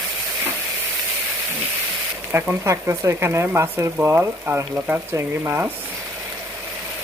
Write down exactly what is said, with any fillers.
এখন থাকতেছে এখানে মাছের বল আর হলো কার চিংড়ি মাছ।